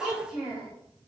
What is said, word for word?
Enter.